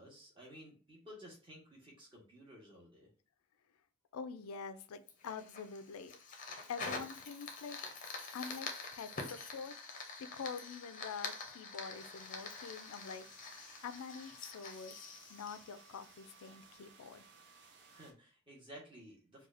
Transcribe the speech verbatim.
Us, I mean, people just think we fix computers all day. Oh, yes, like absolutely. Everyone thinks like I'm like tech support. They call me when the keyboard isn't working. I'm like, I'm managed servers, not your coffee stained keyboard. Exactly. The